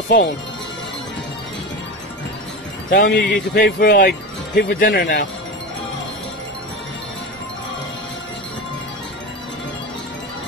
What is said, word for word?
phone. Tell him you get to pay for like pay for dinner now.